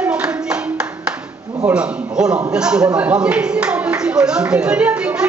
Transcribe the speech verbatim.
Mon petit. Roland, Roland, merci Roland, bravo. Viens ici mon petit Roland, tu es venu avec